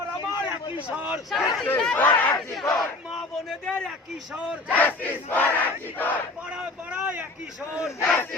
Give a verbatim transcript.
আমার একই স্বর মা বোনেদের একই স্বর পাড়ায় পাড়ায় একই স্বর